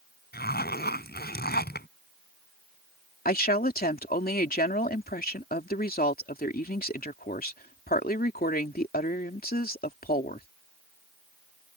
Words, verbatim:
I shall attempt only a general impression of the result of their evening's intercourse, partly recording the utterances of Polwarth.